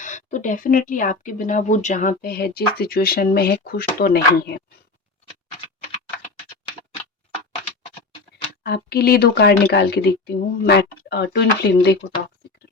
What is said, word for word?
तो डेफिनेटली आपके बिना वो जहाँ पे है, जिस सिचुएशन में है, खुश तो नहीं है। आपके लिए दो कार्ड निकाल के देखती हूँ मैं। ट्विन फ्लेम, देखो टॉक्सिक